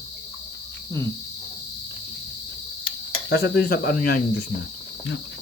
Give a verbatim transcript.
Hmm. Tapos ito yung sa ano niya, yung juice niya.